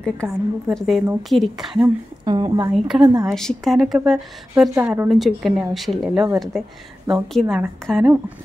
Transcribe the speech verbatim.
ഒക്കെ കാണുമ്പോൾ വെറുതെ നോക്കിയിരിക്കാനും വാങ്ങിക്കണം ആശിക്കാനൊക്കെ വെറുതെ ആരോടും ചോദിക്കേണ്ട ആവശ്യമില്ലല്ലോ. വെറുതെ നോക്കി നടക്കാനും